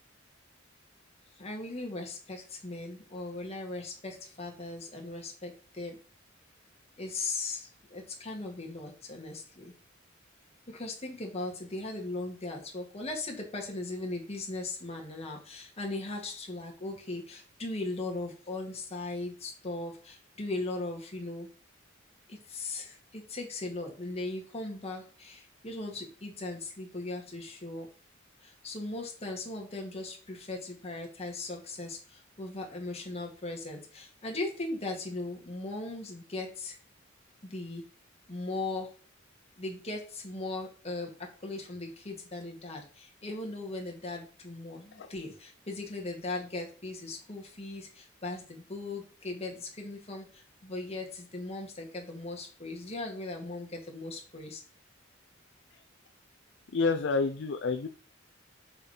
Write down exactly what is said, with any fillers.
I really respect men, or will I respect fathers and respect them? It's it's kind of a lot, honestly. Because think about it, they had a long day at work. Or let's say the person is even a businessman now, and he had to like okay do a lot of on-site stuff, do a lot of you know it's it takes a lot, and then you come back, you just want to eat and sleep, but you have to show up. So most times, some of them just prefer to prioritize success over emotional presence. And do you think that you know moms get the more they get more um, accolade from the kids than the dad, even though when the dad do more things. Basically, the dad gets pays his school fees, buys the book, get the school uniform, but yet it's the moms that get the most praise. Do you agree that mom get the most praise? Yes, I do. I do.